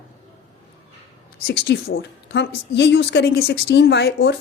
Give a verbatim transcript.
sixty four, तो हम ये यूज़ करेंगे सिक्सटीन वाई और